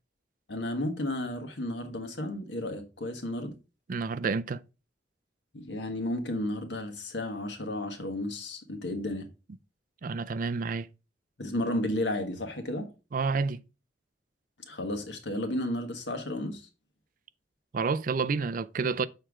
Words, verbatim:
انا ممكن اروح النهارده مثلا، ايه رأيك؟ كويس النهارده. النهاردة امتى؟ يعني ممكن النهارده على الساعة عشرة، عشرة ونص. انت ايه الدنيا؟ انا تمام معايا. بتتمرن بالليل عادي صح كده؟ اه عادي. خلاص قشطة، يلا بينا النهارده الساعة عشرة ونص. خلاص يلا بينا لو كده طيب.